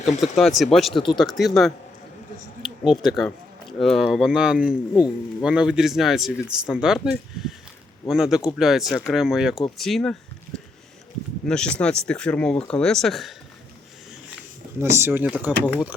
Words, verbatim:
Комплектації, бачите, тут активна оптика. Вона, ну, вона відрізняється від стандартної. Вона докупляється окремо як опційна. На шістнадцятих фірмових колесах. У нас сьогодні така погодка.